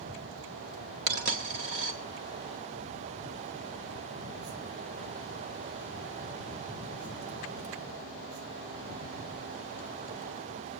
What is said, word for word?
(no speech)